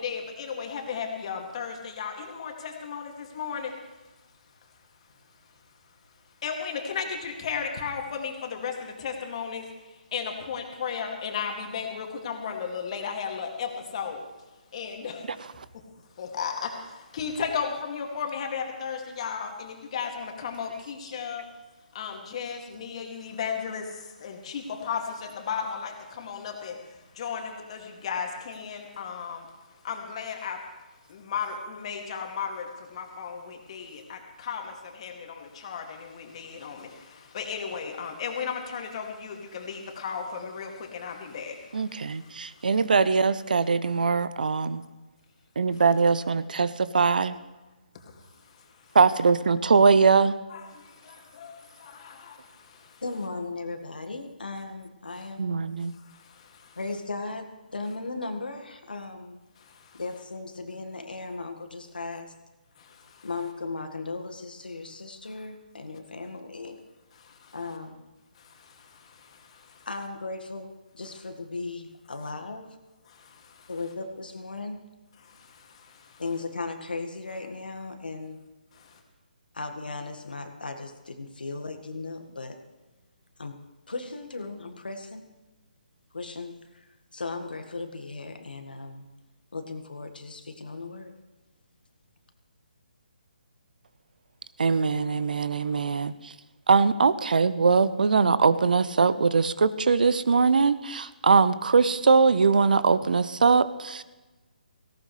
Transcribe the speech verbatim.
dead. But anyway, happy, happy um, Thursday, y'all. Any more testimonies this morning? Edwina, can I get you to carry the call for me for the rest of the testimonies and a point prayer? And I'll be back real quick. I'm running a little late. I had a little episode. And can you take over from here for me? Happy, happy Thursday, y'all. And if you guys want to come up, Keisha, um, Jess, Mia, you evangelists and chief apostles at the bottom, I'd like to come on up and join in with us. You guys can. Um, I'm glad I moder made y'all moderate because my phone went dead. I called myself having it on the chart and it went dead on me. But anyway, um, and when I'm going to turn this over to you, if you can leave the call for me real quick and I'll be back. Okay. Anybody else got any more? Um, anybody else want to testify? Prophetess Natoya. Good morning, everybody. Um, I am. Good morning. Praise God, done in the number. Um, death seems to be in the air. My uncle just passed. Monica, my condolences to your sister and your family. Um, I'm grateful just for to be alive, to wake up this morning. Things are kind of crazy right now, and I'll be honest, my I just didn't feel like getting up, but I'm pushing through. I'm pressing, pushing. So I'm grateful to be here, and um, looking forward to speaking on the word. Amen, amen, amen. Um, okay, well, we're going to open us up with a scripture this morning. Um, Crystal, you want to open us up?